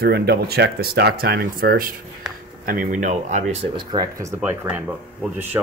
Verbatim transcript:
through and double check the stock timing first. I mean, we know obviously it was correct because the bike ran, but we'll just show